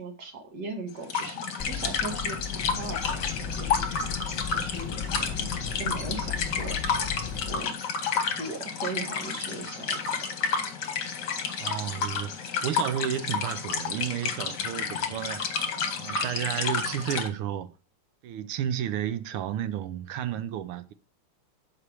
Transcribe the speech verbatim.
我讨厌狗，我小时候其实长大了，嗯，就没有想过，我会还是小狗。哦，就是我小时候也挺怕狗的，因为小时候怎么说呢，大概六七岁的时候，被亲戚的一条那种看门狗吧给